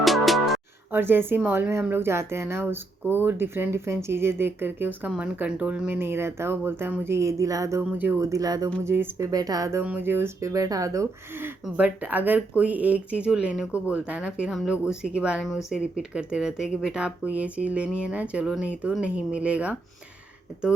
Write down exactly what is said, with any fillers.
और जैसे मॉल में हम लोग जाते हैं ना, उसको डिफरेंट डिफरेंट चीज़ें देख करके उसका मन कंट्रोल में नहीं रहता। वो बोलता है मुझे ये दिला दो, मुझे वो दिला दो, मुझे इस पे बैठा दो, मुझे उस पे बैठा दो। बट अगर कोई एक चीज़ वो लेने को बोलता है ना, फिर हम लोग उसी के बारे में उससे रिपीट करते रहते हैं कि बेटा आपको ये चीज़ लेनी है ना, चलो नहीं तो नहीं मिलेगा। तो